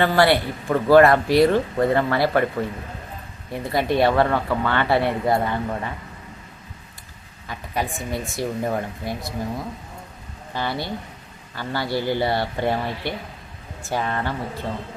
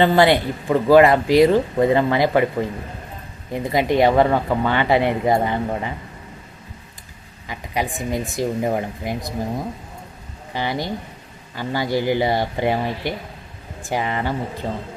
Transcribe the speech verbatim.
వదినమ్మనే ఇప్పుడు కూడా ఆ పేరు వదినమ్మనే పడిపోయింది. ఎందుకంటే ఎవరిని ఒక్క మాట అనేది కాదు, ఆమె కూడా అట్ట కలిసి మెలిసి ఉండేవాళ్ళం ఫ్రెండ్స్ మేము. కానీ అన్నా చెల్లెల ప్రేమ అయితే చాలా ముఖ్యం.